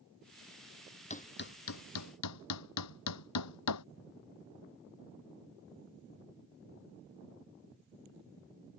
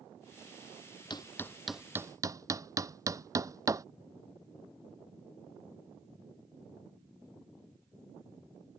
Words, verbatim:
(no speech)